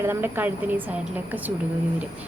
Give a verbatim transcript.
നമ്മുടെ കഴുത്തിന് ഈ സൈഡിലൊക്കെ ചുടുകുരു വരും.